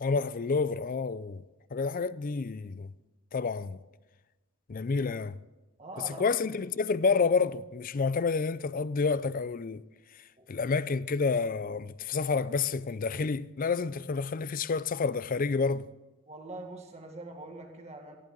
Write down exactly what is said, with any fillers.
اه متحف اللوفر، اه وحاجات الحاجات دي طبعا جميلة يعني. بس اه كويس انت بتسافر بره برضه، مش معتمد ان انت تقضي وقتك او ال... الاماكن كده في سفرك بس يكون داخلي، لا لازم تخلي فيه شوية سفر ده خارجي برضه. والله بص، انا زي ما بقول لك كده، يعني